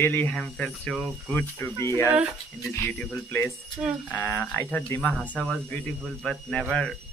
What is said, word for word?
Really, I felt so good to be here in this beautiful place. Uh, I thought Dima Hasa was beautiful, but never